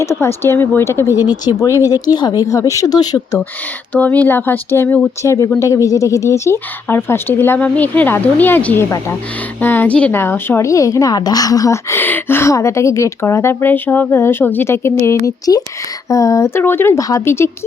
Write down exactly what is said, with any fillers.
তো ফার্স্টে আমি বড়িটাকে ভেজে নিচ্ছি। বড়ি ভেজে কি হবে, হবে শুধু শুক্তো। তো আমি ফার্স্টে আমি উচ্ছে আর বেগুনটাকে ভেজে রেখে দিয়েছি। আর ফার্স্টে দিলাম আমি এখানে রাঁধুনি আর জিরে বাটা, জিরে না সরি এখানে আদা আদাটাকে গ্রেট করা। তারপরে সব সবজিটাকে নেড়ে নিচ্ছি। তো রোজ রোজ ভাবি যে কী